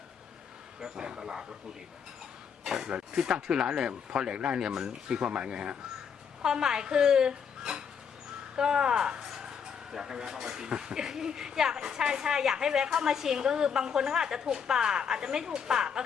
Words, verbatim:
แล้วแต่ตลาดวัตถุดิบที่ตั้งชื่อร้านเลยพอแหลกได้เนี่ยมันมีความหมายไงฮะความหมายคือก็อยากให้แวะเข้ามาชิมอยากใช่ใช่อยากให้แวะเข้ามาชิมก็คือบางคนก็อาจจะถูกปากอาจจะไม่ถูกปากก็